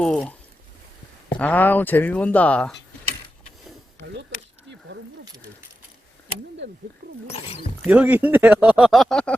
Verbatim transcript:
아, 오늘 재미 본다. 잘렸다 싶지 바로 물어보고 있는 데는 백 퍼센트 물어보고 여기 있네요.